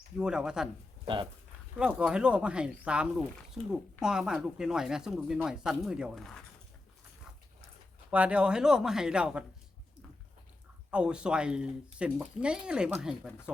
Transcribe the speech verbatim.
อยู่แล้วว่าท่านครับเราก็ให้โลมาให้สามลูกซุ่มลูกห่อมาลูกน้อยๆแม่ซุ่มลูกน้อยๆสั่นมือเดียวว่าเดียวให้โลมาให้แล้วก็เอาซอยเส้นบักใหญ่เลยมาให้เพิ่น